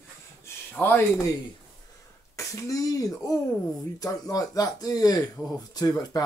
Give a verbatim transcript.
Shiny. Clean. Oh, you don't like that, do you? Oh, too much bad.